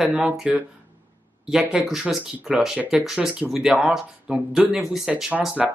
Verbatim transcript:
certainement que il y a quelque chose qui cloche, il y a quelque chose qui vous dérange. Donc, donnez-vous cette chance. La